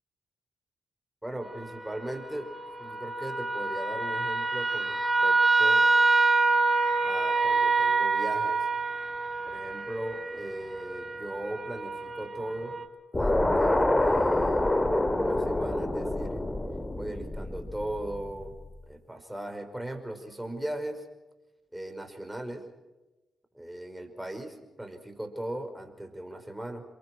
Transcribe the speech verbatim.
Bueno, principalmente yo creo que te podría dar un ejemplo con respecto a cuando tengo viajes. Por ejemplo, eh, yo planifico todo antes de una semana, es decir, voy alistando todo, el pasaje. Por ejemplo, si son viajes eh, nacionales eh, en el país, planifico todo antes de una semana.